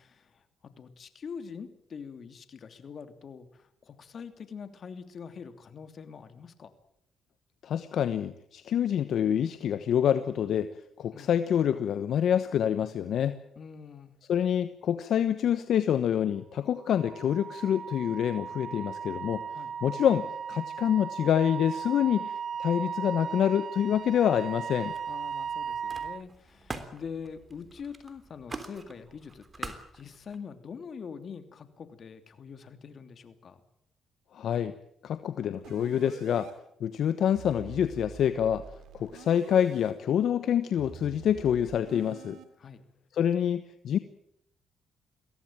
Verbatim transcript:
あと地球人っていう意識が広がると国際的な対立が減る可能性もありますか？確かに地球人という意識が広がることで国際協力が生まれやすくなりますよね。うーん。それに国際宇宙ステーションのように多国間で協力するという例も増えていますけれども、はい。もちろん価値観の違いですぐに対立がなくなるというわけではありません。ああ、まあそうですよね。で、宇宙探査の成果や技術って実際にはどのように各国で共有されているんでしょうか？はい、各国での共有ですが、宇宙探査の技術や成果は国際会議や共同研究を通じて共有されています。はい。それに人